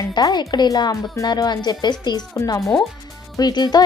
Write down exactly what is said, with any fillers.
అంట ఇక్కడ ఇలా అమ్ముతున్నారు అని చెప్పేసి తీసుకున్నాము. వీటితో